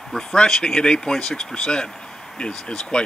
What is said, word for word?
refreshing at eight point six percent is, is quite